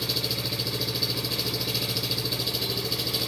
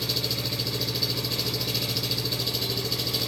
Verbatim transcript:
(no speech)